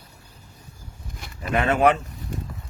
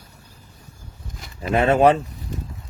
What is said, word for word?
นะทุกคน